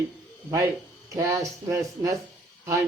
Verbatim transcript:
by cashlessness and